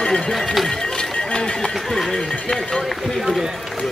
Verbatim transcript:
Jackson, and just a